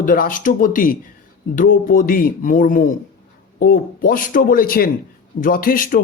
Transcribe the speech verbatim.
রাষ্ট্রপতি দ্রৌপদী মুর্মু ও স্পষ্ট বলেছেন যথেষ্ট